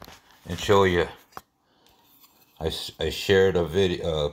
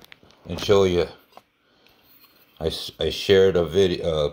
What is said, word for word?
and show you. I, I shared a video, uh,